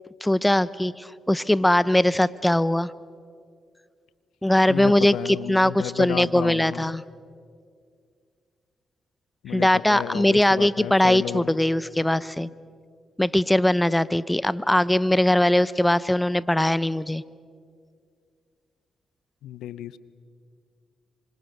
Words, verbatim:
सोचा कि उसके बाद मेरे साथ क्या हुआ। घर पे तुम्हें मुझे पता है वो कितना कुछ घर पे सुनने डांटा को मिला होगा था। तुम्हें। मुझे डाटा, पता है वो मेरी कैसी आगे बात की है, पढ़ाई चलो। छूट गई उसके बाद से। मैं टीचर बनना चाहती थी, अब आगे मेरे घर वाले उसके बाद से उन्होंने पढ़ाया नहीं मुझे। डेली